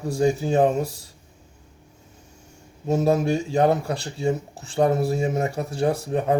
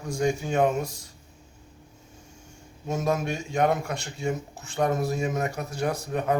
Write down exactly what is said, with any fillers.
Zeytinyağımız. Bundan bir yarım kaşık yem, kuşlarımızın yemine katacağız ve